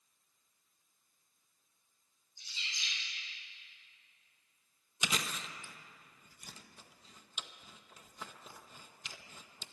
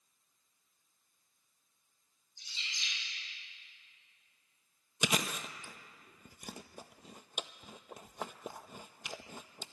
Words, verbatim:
(no speech)